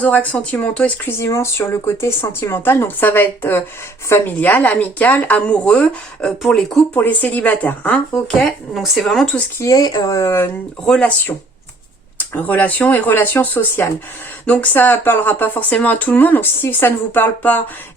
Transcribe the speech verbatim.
orages sentimentaux exclusivement sur le côté sentimental, donc ça va être euh, familial, amical, amoureux, euh, pour les couples, pour les célibataires, hein, ok. Donc c'est vraiment tout ce qui est euh, relation. Relations et relations sociales. Donc ça parlera pas forcément à tout le monde. Donc si ça ne vous parle pas